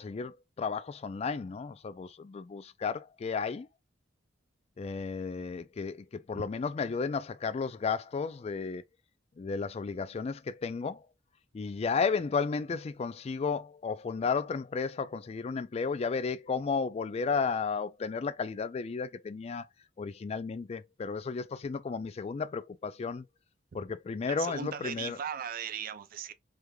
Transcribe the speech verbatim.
conseguir trabajos online, ¿no? O sea, bus, buscar qué hay eh, que, que por lo menos me ayuden a sacar los gastos de, de las obligaciones que tengo. Y ya eventualmente si consigo o fundar otra empresa o conseguir un empleo, ya veré cómo volver a obtener la calidad de vida que tenía originalmente. Pero eso ya está siendo como mi segunda preocupación, porque primero es lo primero. Derivada, deberíamos decir.